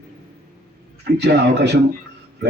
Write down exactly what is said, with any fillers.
ఇచ్చే అవకాశం